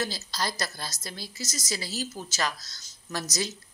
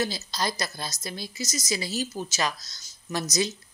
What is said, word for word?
ने आज तक रास्ते में किसी से नहीं पूछा मंजिल